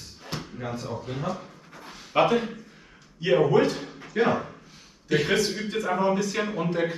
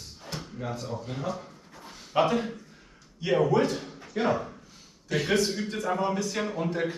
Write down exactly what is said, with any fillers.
das Ganze auch drin habe. Warte, ihr erholt. Genau. Der Chris übt jetzt einfach ein bisschen und der